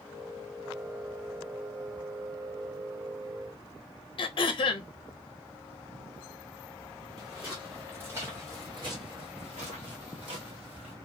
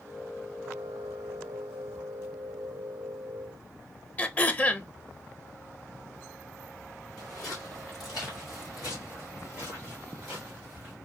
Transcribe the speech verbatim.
(no speech)